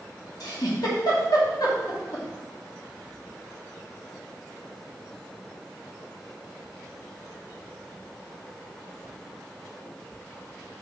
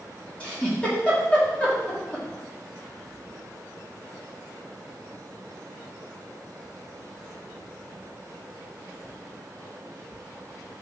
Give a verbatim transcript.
(no speech)